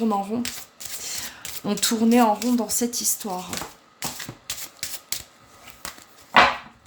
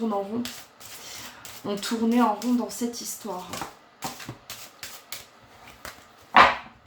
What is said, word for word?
tourne en rond. On tournait en rond dans cette histoire.